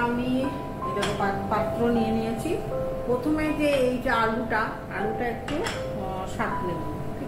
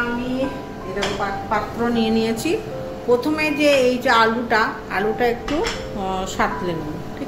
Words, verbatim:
আমি এটা পাত্র নিয়ে নিয়েছি। প্রথমে যে এই যে আলুটা আলুটা একটু সাঁতলে নেব।